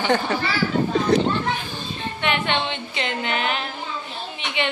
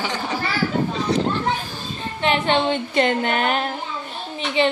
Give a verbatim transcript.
Nasa mood ka na. Hindi ka